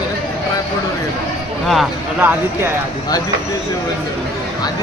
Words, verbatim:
हा, आदित्य आहे आदित्य आदित्य